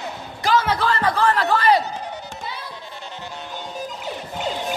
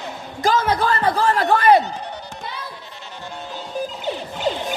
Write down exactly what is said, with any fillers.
Go, Magoy, Magoy, Magoy!